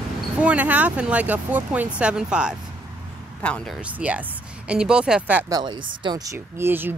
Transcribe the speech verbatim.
Four and a half and like a four point seven five pounders. Yes. And you both have fat bellies, don't you? Yes, you